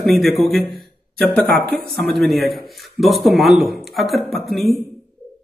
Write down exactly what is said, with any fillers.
नहीं देखोगे जब तक आपके समझ में नहीं आएगा। दोस्तों मान लो अगर पत्नी